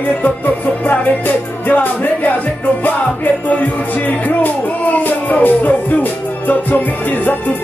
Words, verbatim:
Je to to, co právě teď dělám hned, já řeknu vám, je to U G Crew, se mnou jsou tu, to, co mi ti za tu